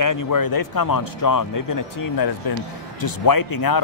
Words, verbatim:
January, they've come on strong. They've been a team that has been just wiping out